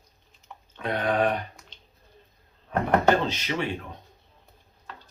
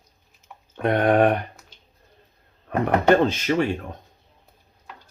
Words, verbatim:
Uh, I'm a bit unsure, you know.